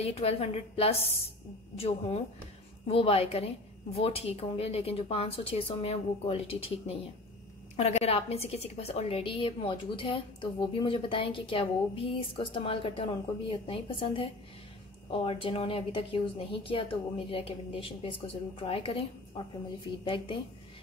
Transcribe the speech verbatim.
ये twelve hundred plus जो हों वो बाय करें, वो ठीक होंगे, लेकिन जो पाँच सौ छः सौ में है वो क्वालिटी ठीक नहीं है। और अगर आप में से किसी के पास ऑलरेडी ये मौजूद है तो वो भी मुझे बताएं कि क्या वो भी इसको इस्तेमाल करते हैं और उनको भी इतना ही पसंद है, और जिन्होंने अभी तक यूज़ नहीं किया तो वो मेरी रिकमेंडेशन पे इसको ज़रूर ट्राई करें और फिर मुझे फीडबैक दें।